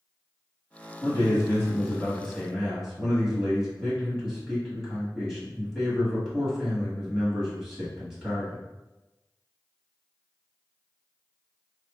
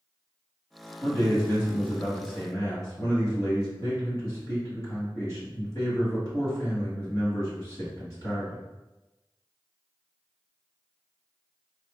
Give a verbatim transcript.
One day, as Vincent was about to say Mass, one of these ladies begged him to speak to the congregation in favor of a poor family whose members were sick and starving.